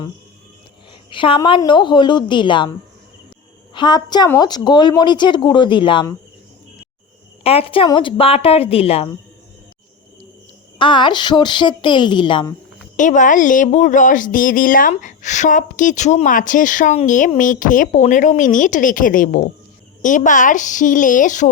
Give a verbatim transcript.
সামান্য হলুদ দিলাম, হাফ চামচ গোলমরিচের গুঁড়ো দিলাম, এক চামচ বাটার দিলাম আর সর্ষের তেল দিলাম। এবার লেবুর রস দিয়ে দিলাম। সব কিছু মাছের সঙ্গে মেখে পনেরো মিনিট রেখে দেব। এবার শিলে